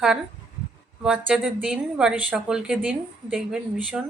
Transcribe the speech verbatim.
খান, বাচ্চাদের দিন, বাড়ির সকলকে দিন, দেখবেন ভীষণ